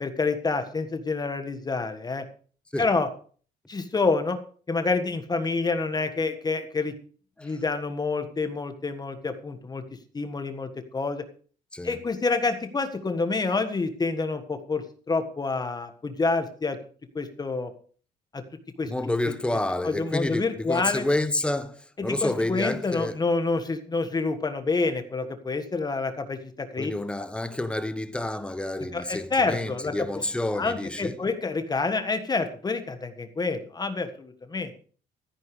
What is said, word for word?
per carità, senza generalizzare eh, Sì. però ci sono che magari di in famiglia non è che che che ri gli danno molte, molte, molte appunto, molti stimoli, molte cose. E Sì. questi ragazzi qua secondo me oggi tendono un po' forse troppo a appoggiarsi a tutti questo a tutti questi Mondo questi virtuale cose, e un quindi mondo di di virtuale conseguenza, e non di lo so, vedi conseguenza no anche no non si non sviluppano bene quello che può essere la la capacità Quindi critica. una anche un'aridità magari di Eh certo, sentimenti, la di capaci emozioni anche e dici? poi ca ricade eh certo, poi ricade anche in quello. Ah beh, assolutamente.